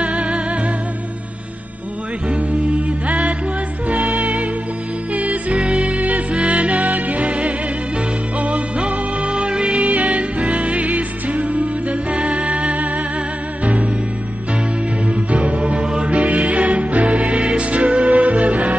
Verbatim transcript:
For he that was slain is risen again. All glory and praise to the Lamb. Glory and praise to the Lamb.